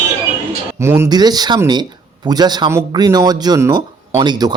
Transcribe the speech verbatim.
মন্দিরের সামনে পূজা সামগ্রী নেওয়ার জন্য অনেক দোকান।